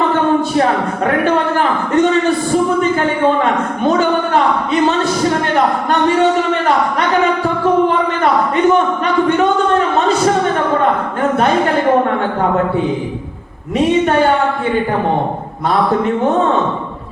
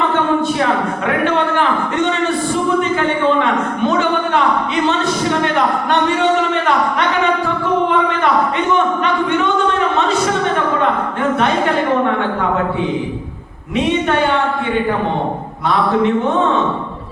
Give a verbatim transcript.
ఉంచాను. రెండవదిగా ఇదిగో నేను సుబుద్ధి కలిగి ఉన్నాను. మూడవదిగా ఈ మనుషుల మీద, నా విరోధుల మీద, నాకన్నా తక్కువ వారి మీద, ఇదిగో నాకు విరోధమైన మనుషుల మీద కూడా నేను దయ కలిగి ఉన్నాను. కాబట్టి నీ దయా కిరీటము నాకు నీవు